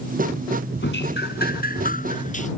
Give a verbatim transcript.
(no speech)